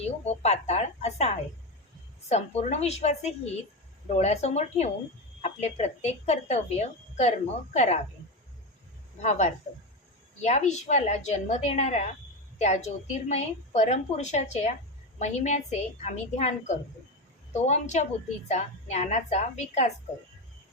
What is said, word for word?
व पाताळ असा आहे. संपूर्ण विश्वाचे हित डोळ्यासमोर ठेवून आपले प्रत्येक कर्तव्य कर्म करावे. भावार्थ, या विश्वाला जन्म देणाऱ्या त्या ज्योतिर्मय परमपुरुषाच्या महिम्याचे आम्ही ध्यान करतो. तो आमच्या बुद्धीचा ज्ञानाचा विकास करू.